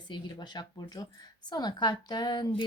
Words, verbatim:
sevgili Başak Burcu. Sana kalpten bir